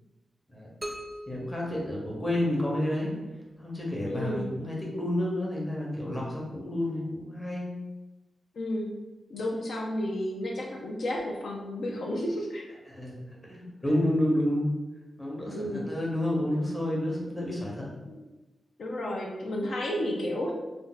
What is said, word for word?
Đấy, thì em khác chuyện ở quê mình có mấy cái đấy, xong chưa kể bà mình Ừm. cũng hay thích đun nước nữa, thành ra là, kiểu, lọc xong cũng đun thì cũng hay. Ừm, đun xong thì nó chắc nó cũng chết một phần vi khuẩn. Đúng, đúng, đúng, đúng, nó cũng đỡ sỏi thận Ừm. hơn, đúng không? Uống nước sôi đỡ s đỡ bị sỏi thận. Đúng rồi, mình thấy thì, kiểu